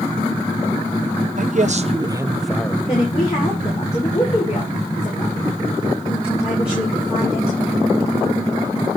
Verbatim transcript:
I guess you and Farrah. Then if we had, then that didn't would be real. I wish we could find it.